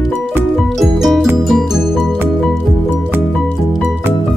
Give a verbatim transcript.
(no speech)